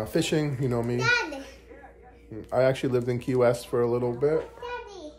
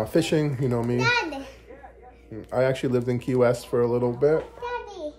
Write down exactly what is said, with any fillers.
Fishing, you know me. Daddy. I actually lived in Key West for a little bit. Daddy.